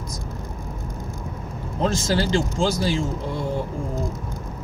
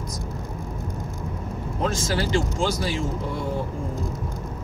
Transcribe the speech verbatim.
Oni se negdje upoznaju uh, u